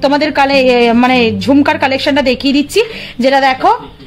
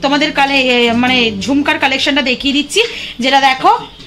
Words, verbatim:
তোমাদের কালে মানে ঝুমকার কালেকশনটা দেখিয়ে দিচ্ছি, যেটা দেখো